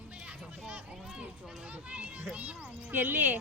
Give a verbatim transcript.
ಎಲ್ಲಿ